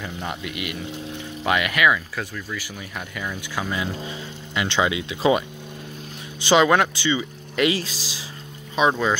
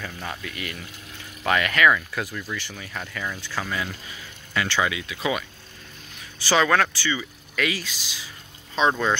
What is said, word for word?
him not be eaten by a heron, because we've recently had herons come in and try to eat the koi. So I went up to Ace Hardware